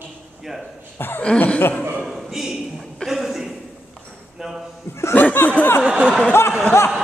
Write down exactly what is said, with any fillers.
Yes. E, empathy. No.